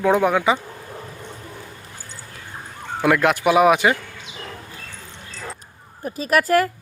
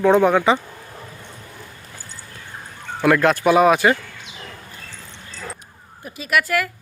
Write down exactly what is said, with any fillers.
বড় বাগানটা, অনেক গাছপালাও আছে। তো ঠিক আছে।